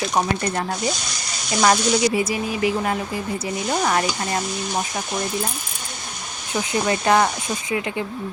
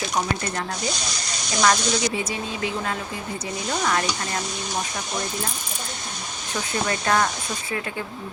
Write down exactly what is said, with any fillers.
কমেন্টে জানাবে। এই মাছগুলোকে ভেজে নিয়ে বেগুন আলুকে ভেজে নিল, আর এখানে আমি মশলা করে দিলাম সর্ষে বাটা, সর্ষেটাকে